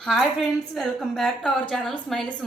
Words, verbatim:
Hi friends, welcome back to our channel smiley Suma.